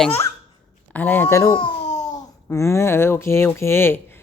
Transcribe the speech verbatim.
อะไรอ่ะจ๊ะลูกเออเออโอเคโอเค